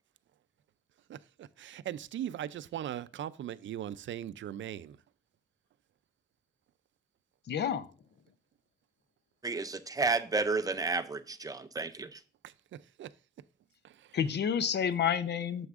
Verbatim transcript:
And Steve, I just want to compliment you on saying Jermaine. Yeah. Is a tad better than average, John. Thank you. Could you say my name